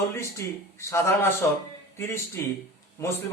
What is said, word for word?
চল্লিশটি সাধারণ আসন, তিরিশটি মুসলিম